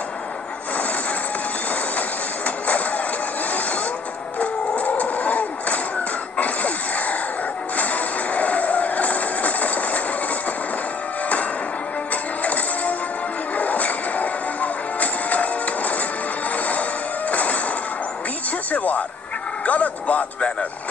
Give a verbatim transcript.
पीछे से वार, गलत बात बैनर।